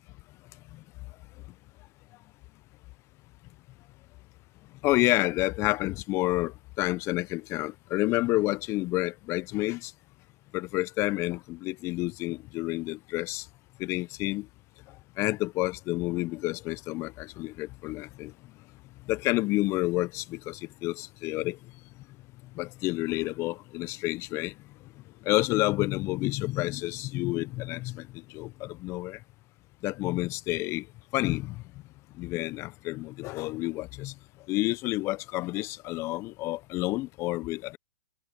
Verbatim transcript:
Oh yeah, that happens more times than I can count. I remember watching Bri- Bridesmaids for the first time and completely losing during the dress fitting scene. I had to pause the movie because my stomach actually hurt for laughing. That kind of humor works because it feels chaotic but still relatable in a strange way. I also love when a movie surprises you with an unexpected joke out of nowhere. That moment stay funny even after multiple rewatches. Do you usually watch comedies alone or alone or with other?